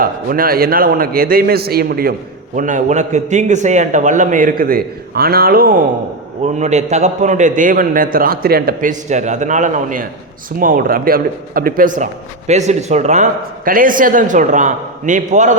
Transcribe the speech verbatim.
உன்னை என்னால் உனக்கு எதையுமே செய்ய முடியும், உன்னை உனக்கு தீங்கு செய்ய என்கிட்ட வல்லமை இருக்குது, ஆனாலும் உன்னுடைய தகப்பனுடைய தேவன் நேற்று ராத்திரி என்கிட்ட பேசிட்டாரு, அதனால் நான் உன்னை சும்மா விடுறேன். அப்படி அப்படி அப்படி பேசுகிறான். பேசிட்டு சொல்கிறான், கடைசியாக தான் சொல்கிறான், நீ போகிறத